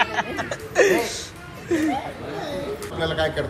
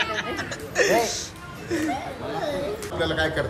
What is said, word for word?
आपल्याला काय करता